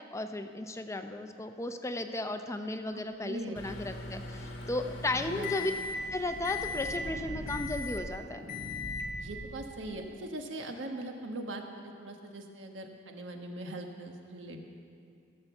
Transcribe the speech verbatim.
और फिर इंस्टाग्राम पे उसको पोस्ट कर लेते हैं और थंबनेल वगैरह पहले से बना के रखते हैं। तो टाइम जब भी रहता है तो प्रेशर प्रेशर में काम जल्दी हो जाता है। ये तो बात सही है। अच्छा जैसे अगर मतलब हम लोग बात करें थोड़ा-सा जैसे अगर खाने-वाने में हेल्थ से रिलेटेड